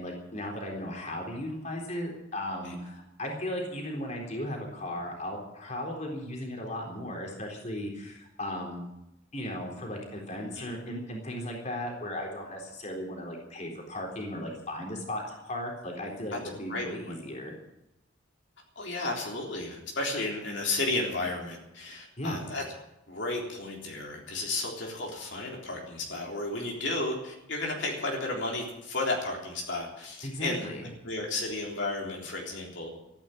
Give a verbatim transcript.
Like, now that I know how to utilize it, um, I feel like even when I do have a car, I'll probably be using it a lot more, especially, um, you know, for, like, events or and and things like that, where I don't necessarily wanna, like, pay for parking or, like, find a spot to park. Like, I feel like That's it'll a be great way point. easier. Oh, yeah, absolutely, especially in in a city environment. Uh, Yeah. that's a great point there because it's so difficult to find a parking spot, or when you do, you're gonna pay quite a bit of money for that parking spot in a Exactly. New York City environment, for example.